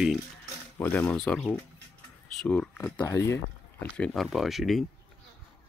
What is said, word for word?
وده منظره سور التحية ألفين وأربعة وعشرين.